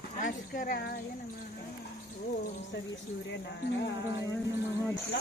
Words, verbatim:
भास्कराय नमः. ओम श्री सूर्यनारायण नमः.